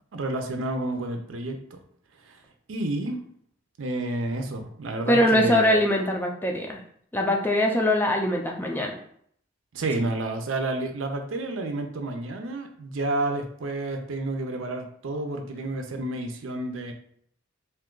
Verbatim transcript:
relacionado con el proyecto. Y eh, eso, la verdad. Pero no es sobre alimentar bacterias. Las bacterias solo las alimentas mañana. Sí, no, la, o sea, las la bacterias las alimento mañana, ya después tengo que preparar todo porque tengo que hacer medición de